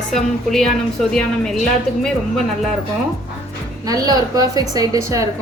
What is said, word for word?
ரசம், புளியானம், சொதியானம் எல்லாத்துக்குமே ரொம்ப நல்லாயிருக்கும். நல்ல ஒரு பர்ஃபெக்ட் சைட் டிஷ்ஷாக இருக்கும்.